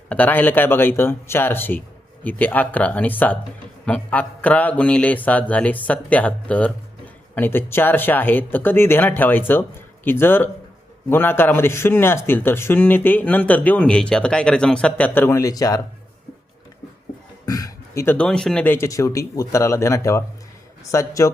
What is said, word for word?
आता राहिलं काय बघा इथं चारशे, इथे अकरा आणि सात, मग अकरा गुणिले सात झाले सत्याहत्तर आणि इथं चारशे आहेत. तर कधी ध्यानात ठेवायचं की जर गुणाकारामध्ये शून्य असतील तर शून्य ते नंतर देऊन घ्यायचे. आता काय करायचं मग सत्याहत्तर गुणिले चार, इथं दोन शून्य द्यायचे शेवटी उत्तराला, ध्यानात ठेवा. सात चौक